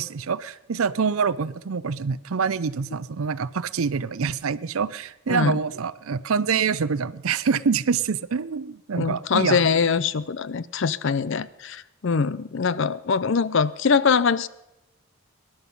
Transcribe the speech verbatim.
でしょ。でさ、トウモロコシ、トウモロコシじゃない、玉ねぎとさ、そのなんかパクチー入れれば野菜でしょ。で、なんかもうさ、完全栄養食じゃんみたいな感じがしてさ、なんうん、か、いいや、完全栄養食だね。確かにね。うん。なんか、まあなんか、気楽な感じ